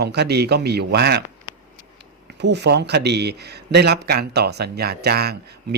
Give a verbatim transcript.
ของคดีก็มีอยู่ว่าผู้ฟ้องคดีได้รับการต่อสัญญาจ้าง